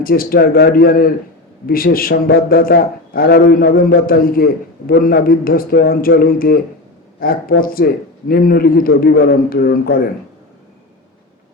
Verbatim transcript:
Manchester গার্ডিয়ানের বিশেষ সংবাদদাতা এগারোই নভেম্বর তারিখে বন্যা বিধ্বস্ত অঞ্চল হইতে এক পত্রে নিম্নলিখিত বিবরণ প্রেরণ করেন।